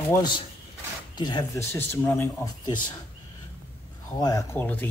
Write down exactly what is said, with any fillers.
I was did have the system running off this higher quality